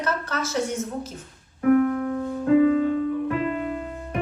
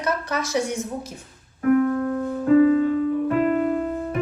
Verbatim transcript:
Така каша зі звуків.